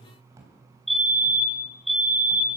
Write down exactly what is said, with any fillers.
(no speech)